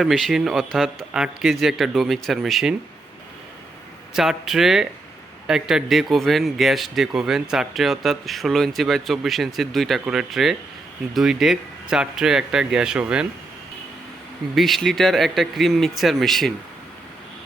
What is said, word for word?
Machine অর্থাৎ আট KG একটা ডো মিক্সচার মেশিন, চার ট্রে একটা day oven, gas day oven, চার ট্রে অর্থাৎ ষোলো ইঞ্চি বাই চব্বিশ ইঞ্চির দুইটা করে ট্রে, দুই ডেক, চার ট্রে একটা গ্যাস ওভেন, বিশ লিটার একটা ক্রিম মিক্সচার মেশিন।